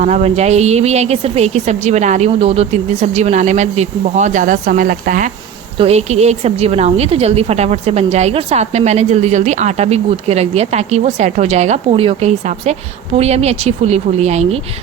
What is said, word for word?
खाना बन जाए। ये भी है कि सिर्फ एक ही सब्ज़ी बना रही हूँ, दो दो तीन तीन सब्ज़ी बनाने में बहुत ज़्यादा समय लगता है, तो एक ही एक सब्ज़ी बनाऊंगी तो जल्दी फटाफट से बन जाएगी। और साथ में मैंने जल्दी जल्दी आटा भी गूँथ के रख दिया ताकि वो सेट हो जाएगा पूड़ियों के हिसाब से, पूड़ियाँ भी अच्छी फूली फूली आएंगी।